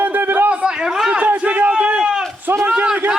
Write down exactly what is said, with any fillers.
Devir abi. Emre Tayfı geldi. Sonra geri geldi.